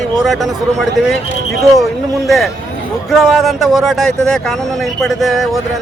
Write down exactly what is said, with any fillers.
ಹೋರಾಟನ ಶುರು ಮಾಡಿದ್ದೀವಿ. ಇದು ಇನ್ನು ಮುಂದೆ ಉಗ್ರವಾದಂಥ ಹೋರಾಟ ಆಯ್ತದೆ. ಕಾನೂನನ್ನು ಹಿಂಪಡೆದೇ ಹೋದ್ರೆ